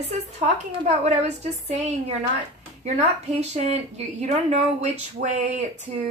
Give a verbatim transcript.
This is talking about what I was just saying. You're not, you're not patient. You, you don't know which way to